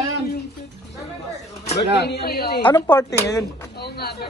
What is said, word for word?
Anong party ngayon? Oo nga.